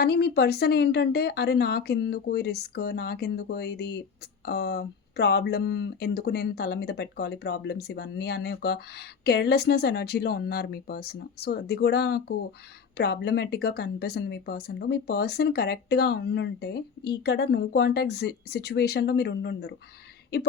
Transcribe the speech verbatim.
కానీ మీ పర్సన్ ఏంటంటే, అరే నాకెందుకు ఈ రిస్క్, నాకెందుకు ఇది ఆహ్, ప్రాబ్లమ్ ఎందుకు నేను తల మీద పెట్టుకోవాలి ప్రాబ్లమ్స్ ఇవన్నీ అనే ఒక కేర్‌లెస్‌నెస్ ఎనర్జీలో ఉన్నారు మీ పర్సన్. సో, అది కూడా నాకు ప్రాబ్లమాటిక్‌గా కనిపిస్తుంది మీ పర్సన్‌లో. మీ పర్సన్ కరెక్ట్‌గా ఉండుంటే, ఇక్కడ నో కాంటాక్ట్ సి సిట్యుయేషన్‌లో మీరు ఉండుండరు. ఈ